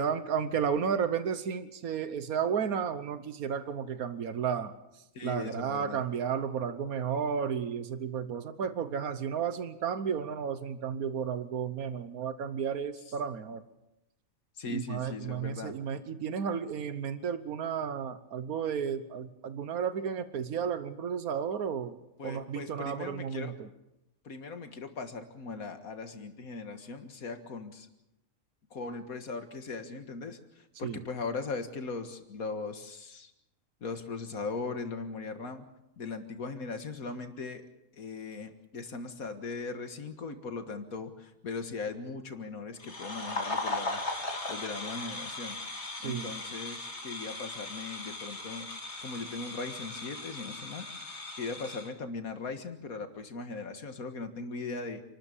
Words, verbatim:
Aunque aunque la uno de repente sí se- sea buena, uno quisiera como que cambiar la, la Sí, eso es grada, verdad. cambiarlo por algo mejor y ese tipo de cosas, pues porque ajá, si uno va a hacer un cambio, uno no va a hacer un cambio por algo menos, uno va a cambiar es para mejor. Sí, Y, sí, más, sí, y, eso es más en ese, y, verdad. más- ¿y tienes al- en mente alguna, algo de, al- alguna gráfica en especial, algún procesador o, o no Pues, has pues visto nada por primero el me quiero, momento? primero me quiero pasar como a la, a la siguiente generación, sea con, s- con el procesador que sea, ¿sí me entendés? Porque Sí, pues ahora sabes que los, los, los procesadores, la memoria RAM de la antigua generación solamente eh, están hasta D D R cinco y por lo tanto velocidades mucho menores que pueden manejar los de la, los de la nueva generación. sí. Entonces quería pasarme de pronto, como yo tengo un Ryzen siete si no estoy mal, quería pasarme también a Ryzen, pero a la próxima generación, solo que no tengo idea de